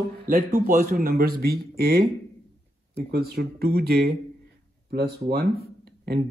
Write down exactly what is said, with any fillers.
let two positive numbers be a equals to two j plus one and